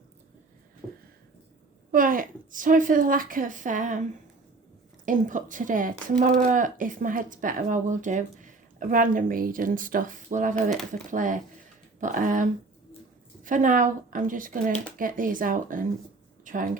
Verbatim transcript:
Right, sorry for the lack of um, input today. Tomorrow, if my head's better, I will do a random read and stuff. We'll have a bit of a play. But um, for now, I'm just going to get these out and try and